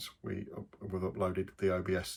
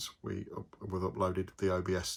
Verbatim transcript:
we, we've uploaded the O B S